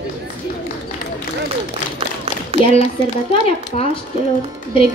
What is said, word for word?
Iar la sărbătoarea Paștelor,